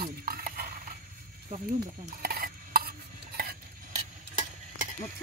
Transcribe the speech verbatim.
Par là,